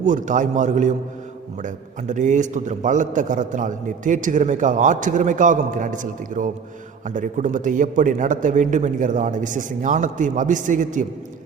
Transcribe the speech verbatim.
ஒவ்வொரு தாய்மார்களையும் உம்முடைய ஆண்டவரே ஸ்தோத்திரம் பலத்த கரத்தினால் நீர் தேற்றுகிறமைக்காக ஆற்றுகிறமைக்காக உமக்கு நன்றி செலுத்துகிறோம். ஆண்டவரே குடும்பத்தை எப்படி நடத்த வேண்டும் என்கிறதான விசேஷ ஞானத்தையும் அபிஷேகத்தையும்